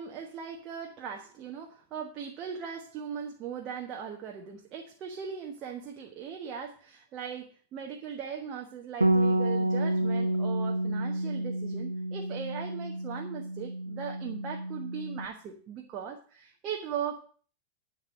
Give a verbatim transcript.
Is like a trust, you know, uh, people trust humans more than the algorithms, especially in sensitive areas like medical diagnosis, like legal judgment or financial decision. If A I makes one mistake, the impact could be massive because it works